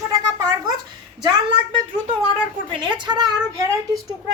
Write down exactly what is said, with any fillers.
টাকা পার গজ। যার লাগবে দ্রুত অর্ডার করবেন। এছাড়া আরো ভ্যারাইটিস টুকরা